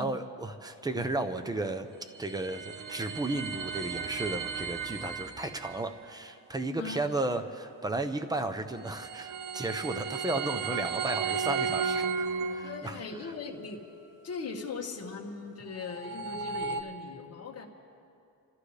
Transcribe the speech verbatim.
然后我这个让我这个这个止步印度这个影视的这个剧它就是太长了，它一个片子本来一个半小时就能结束的，它非要弄成两个半小时、三个小时。对，因为你这也是我喜欢这个印度剧的一个理由吧，我感。